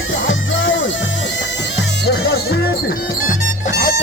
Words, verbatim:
هتزود وخسيتي